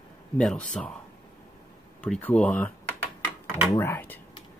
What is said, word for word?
metal saw. Pretty cool, huh? All right.